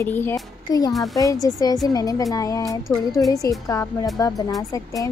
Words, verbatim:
है। तो यहाँ पर जिस तरह से मैंने बनाया है, थोड़ी थोड़ी शेप का आप मुरब्बा बना सकते हैं।